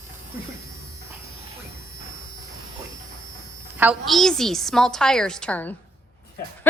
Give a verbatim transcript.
How easy small tires turn. Yeah.